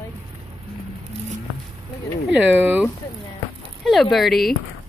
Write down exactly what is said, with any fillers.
Hello. Hello, birdie.